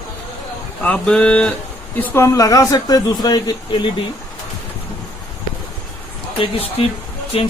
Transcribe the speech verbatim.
अब इसको हम लगा सकते हैं दूसरा एक एलईडी, एक स्ट्रिप चेंज